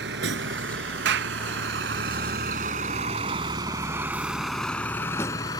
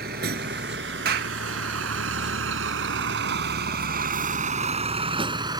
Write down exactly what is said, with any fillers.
(no speech)